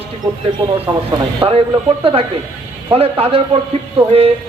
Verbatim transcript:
করতে কোনো সমস্যা নাই, তারা এগুলো করতে থাকবে। ফলে তাদের উপর ক্ষিপ্ত হয়ে